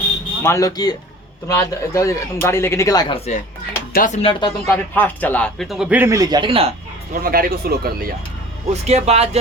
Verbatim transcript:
मान लो कि तुम्हारा जब तुम गाड़ी लेके निकला घर से दस मिनट तक तुम काफ़ी फास्ट चला, फिर तुमको भीड़ मिल गया, ठीक ना, तो मैं गाड़ी को स्लो कर लिया। उसके बाद